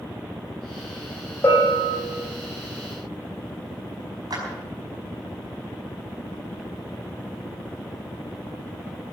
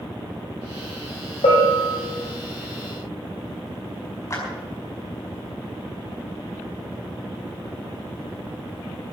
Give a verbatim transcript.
(no speech)